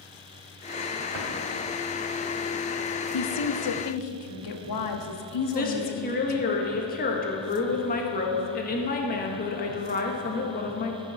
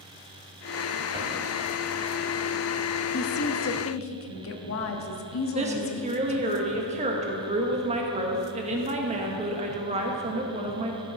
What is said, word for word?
He seems to think he can get wives as easily as... This peculiarity of character grew with my growth, and in my manhood I derived from it one of my